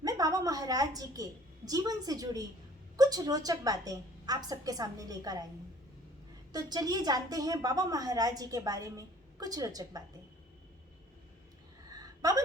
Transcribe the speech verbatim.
मैं बाबा महाराज जी के जीवन से जुड़ी कुछ रोचक बातें आप सबके सामने लेकर आई हूँ। तो चलिए जानते हैं बाबा महाराज जी के बारे में कुछ रोचक बातें।